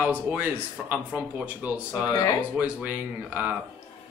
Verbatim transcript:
I was always, fr I'm from Portugal, so okay. I was always wearing uh,